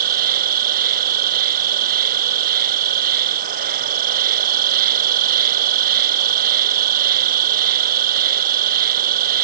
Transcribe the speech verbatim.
(no speech)